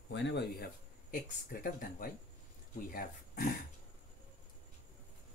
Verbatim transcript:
whenever we have x greater than y, we have